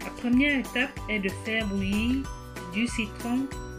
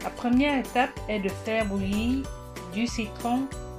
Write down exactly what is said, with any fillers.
La première étape est de faire bouillir du citron